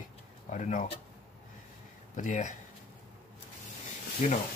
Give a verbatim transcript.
I don't know, but yeah, you know.